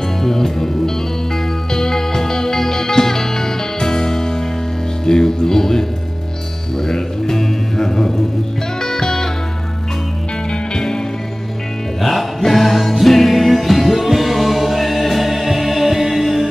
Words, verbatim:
Still going round the house. I've got to